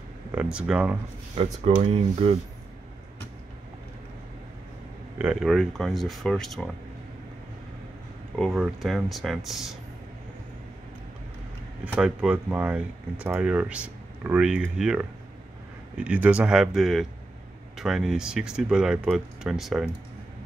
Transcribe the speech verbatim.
That's gonna, that's going good. Yeah, Brave Coin is the first one. Over ten cents. If I put my entire rig here, it doesn't have the twenty sixty, but I put twenty-seven.